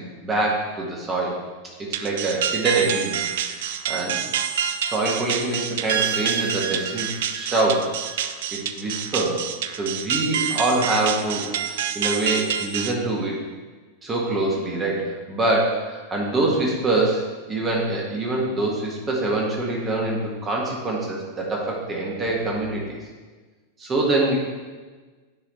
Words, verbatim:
back to the soil. It's like a hidden enemy, and soil pollution is the kind of danger that doesn't shout, it whispers. So we all have to, in a way, listen to it so closely, right? But and those whispers, even uh, even those whispers eventually turn into consequences that affect the entire communities. So then we